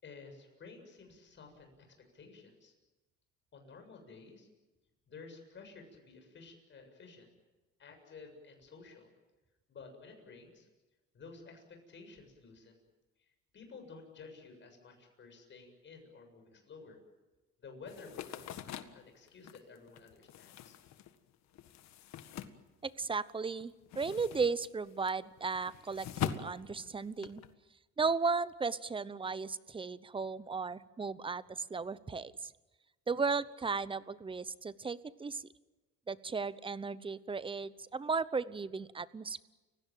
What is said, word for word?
is rain seems to soften expectations. On normal days, there's pressure to be effic- uh, efficient, active, and social. But when it rains, those expectations loosen. People don't judge you as much for staying in or moving slower. The weather becomes an excuse that everyone understands. Exactly. Rainy days provide a collective understanding. No one questioned why you stayed home or moved at a slower pace. The world kind of agrees to take it easy. The shared energy creates a more forgiving atmosphere.